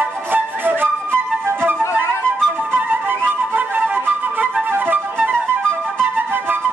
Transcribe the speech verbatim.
(no speech)